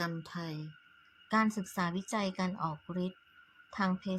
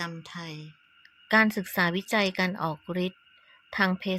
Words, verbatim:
กรรมไทยการศึกษาวิจัยการออกฤทธิ์ทางเภ